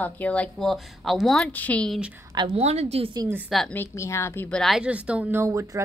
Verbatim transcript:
You're like, well, I want change. I want to do things that make me happy, but I just don't know what direction